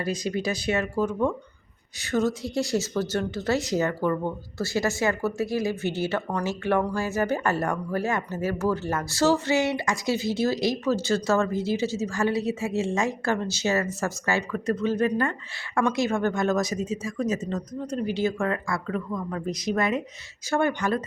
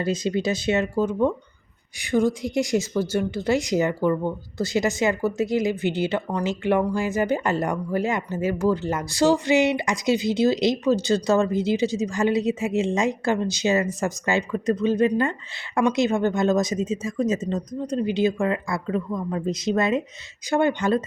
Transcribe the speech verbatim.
রেসিপিটা শেয়ার করব, শুরু থেকে শেষ পর্যন্তটাই শেয়ার করব। তো সেটা শেয়ার করতে গেলে ভিডিওটা অনেক লং হয়ে যাবে, আর লং হলে আপনাদের বোর লাগবে। সো ফ্রেন্ড, আজকের ভিডিও এই পর্যন্ত। আমার ভিডিওটা যদি ভালো লেগে থাকে like, comment, share and subscribe করতে ভুলবেন না। আমাকে এইভাবে ভালোবাসা দিতে থাকুন যাতে নতুন নতুন ভিডিও করার আগ্রহ আমার বেশি বাড়ে। সবাই ভালো